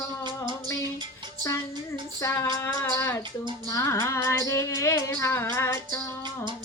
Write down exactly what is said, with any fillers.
में संसार तुम्हारे हाथों